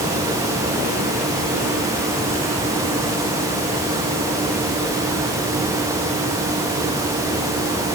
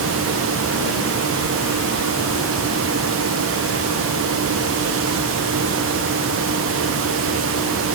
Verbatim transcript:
(no speech)